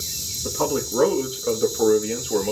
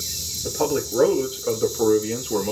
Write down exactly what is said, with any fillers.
The public roads of the Peruvians were